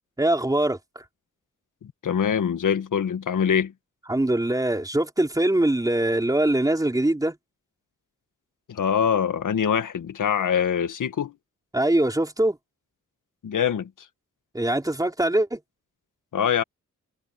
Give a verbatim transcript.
ايه اخبارك؟ تمام زي الفل، انت عامل ايه؟ الحمد لله. شفت الفيلم اللي اللي هو اللي نازل جديد ده؟ اه، انهي واحد بتاع آه، سيكو؟ ايوه شفته. جامد. يعني انت اتفرجت عليه؟ اه يا